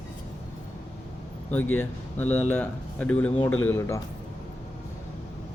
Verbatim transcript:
നോക്കിയേ, നല്ല നല്ല അടിപൊളി മോഡലുകൾ കേട്ടോ.